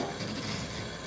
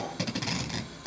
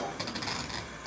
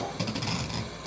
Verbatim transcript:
(no speech)